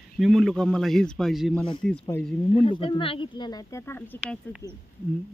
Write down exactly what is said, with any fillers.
मी म्हणलो का मला हेच पाहिजे, मला तीच पाहिजे, मी म्हणलो का मागितलं ना, त्यात आमची काय चुकी.